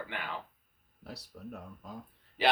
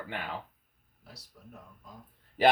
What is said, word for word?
now. Nice spin down, huh?